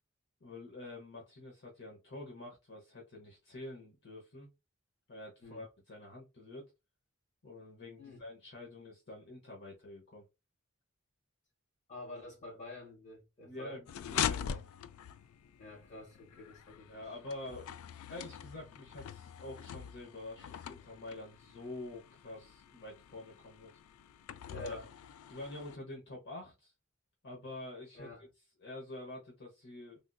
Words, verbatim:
Weil äh, Martinez hat ja ein Tor gemacht, was hätte nicht zählen dürfen. Er hat vorher Mhm. mit seiner Hand berührt. Und wegen dieser Mhm. Entscheidung ist dann Inter weitergekommen. Ah, war das bei Bayern der, der Ja, Fall? genau. Ja, krass, okay, das war Ja, richtig. aber ehrlich gesagt, mich hat es auch schon sehr überrascht, dass Inter Mailand so krass weit vorne kommen wird. Weil Ja, die waren ja unter den Top acht, aber ich hätte ja, jetzt eher so erwartet, dass sie